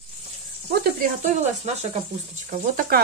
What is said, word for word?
Вот и приготовилась наша капусточка. Вот такая